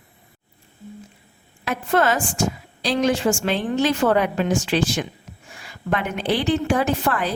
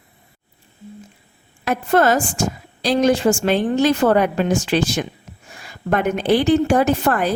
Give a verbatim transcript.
At first, English was mainly for administration, but in eighteen thirty-five,